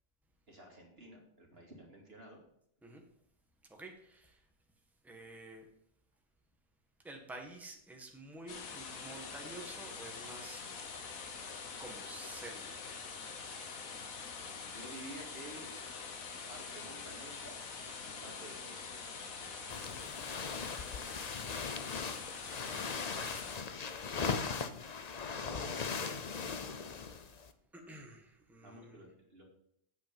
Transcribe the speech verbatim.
es Argentina, el país que has mencionado. Uh-huh. Ok. Eh, ¿El país es muy montañoso o es más como selva? Yo diría que es parte montañosa y parte de selva.